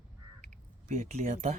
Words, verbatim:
पेटली आता.